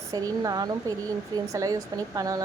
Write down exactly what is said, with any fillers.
சரின்னு நானும் பெரிய இன்ஃப்ளூயன்ஸ் எல்லாம் யூஸ் பண்ணி பண்ணலாம்